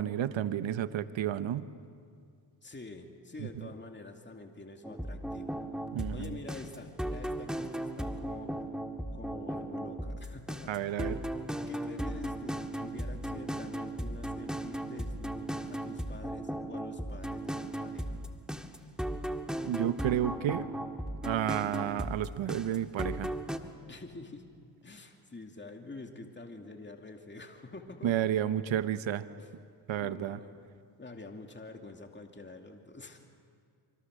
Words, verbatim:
manera también es atractiva, ¿no? Sí, sí, de todas maneras también tiene su atractivo. Oye, Mm. mira esta, mira esta que esta está como, como algo loca. A ver, a ver. ¿Qué prefieres tú? ¿Enviar accidentalmente una selfie desnudo a tus padres o a los padres de tu pareja? Yo creo que a, a los padres de mi pareja. Sí, ¿sabes? Pero es que también sería re feo. Me daría mucha risa, la verdad. Me daría mucha vergüenza cualquiera de los dos.